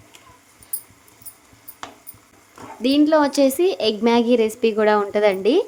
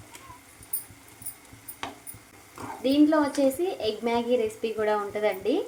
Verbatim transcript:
దీంట్లో వచ్చేసి egg Maggi recipe కూడా ఉంటుందండి.